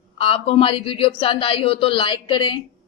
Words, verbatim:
आपको हमारी वीडियो पसंद आई हो तो लाइक करें,